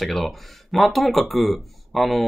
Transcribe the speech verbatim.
けど、まあともかく、あの、